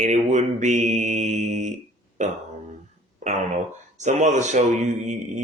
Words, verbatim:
and it wouldn't be, um, I don't know, some other show you, you,